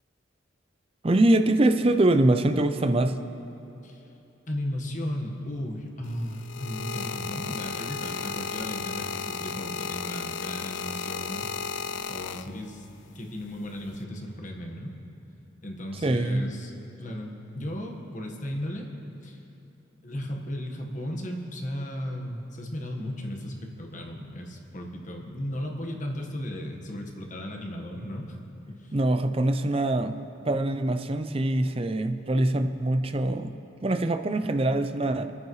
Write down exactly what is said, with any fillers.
Oye, ¿y a ti qué estilo de animación te gusta más? Animación, uy, ah, mm, déjame pensar. A cualquier- a- a cualquiera le encanta como su estilo favorito tenga una gran animación o series que tienen muy buena animación te sorprenden, ¿no? Sí. Entonces, claro, yo por esta índole, la Jap- el Japón se, se ha, se ha esmerado mucho en este aspecto, claro, es un poquito, no lo apoyo tanto esto de sobreexplotar al animador, ¿no? No, Japón es una... Para la animación sí se realiza mucho... Bueno, es que Japón en general es una